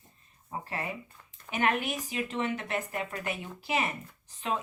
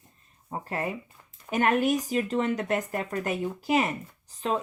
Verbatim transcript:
okay? And at least you're doing the best effort that you can. So